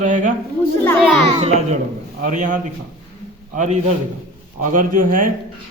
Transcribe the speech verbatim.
रहेगा मूसला जोड़ होगा। और यहाँ दिखा और इधर दिखा, अगर जो है